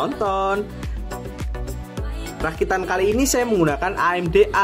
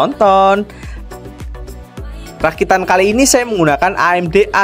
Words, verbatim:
Tonton. Rakitan kali ini saya menggunakan A M D